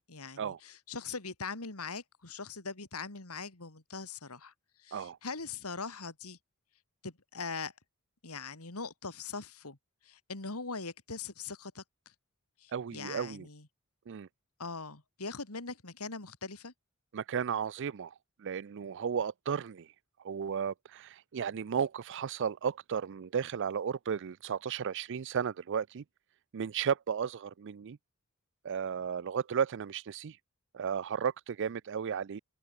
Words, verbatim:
يعني آه. شخص بيتعامل معاك والشخص ده بيتعامل معاك بمنتهى الصراحة، آه. هل الصراحة دي تبقى يعني نقطة في صفّه إن هو يكتسب ثقتك؟ أوي، أوي. يعني إمم. آه، بياخد منّك مكانة مختلفة؟ مكانة عظيمة، لإنه هو قدّرني، هو يعني موقف حصل أكتر من داخل على قُرب التسعتاشر، عشرين سَنة دلوقتي، من شاب أصغر منّي، آآ لغاية دلوقتي أنا مش ناسيه، آآ هرّجت جامد أوي عليه.